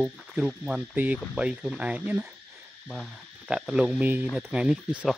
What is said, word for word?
chụp màn tìกับbay con ái nhé nè bà cả tờ lồng mì này ngày ní cứ sọt